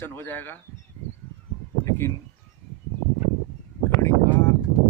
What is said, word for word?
question हो जाएगा, लेकिन कणिका